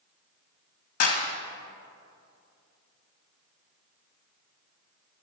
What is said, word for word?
(no speech)